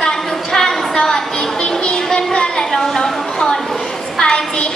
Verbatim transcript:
ทุกท่านสวัสดีพี่ๆเพื่อนๆและน้องๆทุกคนปายจี